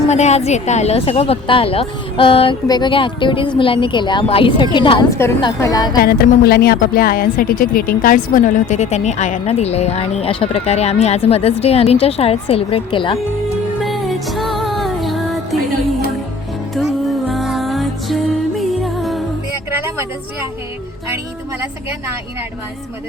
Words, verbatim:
मध्ये आज येता आलं, सगळं बघता आलं. वेगवेगळ्या ॲक्टिव्हिटीज मुलांनी केल्या. आईसाठी डान्स करून दाखवला. त्यानंतर मग मुलांनी आपापल्या आयांसाठी जे ग्रीटिंग कार्ड्स बनवले होते ते त्यांनी आयांना दिले. आणि अशा प्रकारे आम्ही आज मदर्स डे अनिंच्या शाळेत सेलिब्रेट केला. अकराला मदर्स डे आहे आणि तुम्हाला सगळ्यांना इन ॲडव्हान्स मदर्स